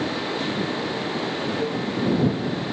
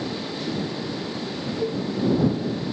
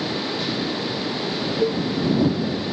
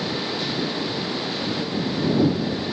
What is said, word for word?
(no speech)